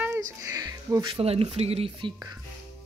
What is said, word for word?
Vou-vos falar no frigorífico.